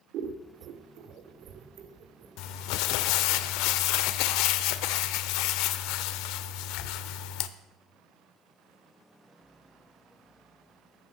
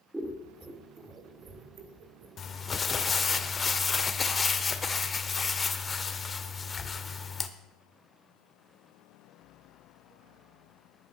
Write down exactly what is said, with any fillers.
(no speech)